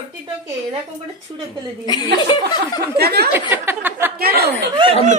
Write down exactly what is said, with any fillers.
রুটিটাকে এরকম করে ছুঁড়ে ফেলে দিয়েছি। কেন কেন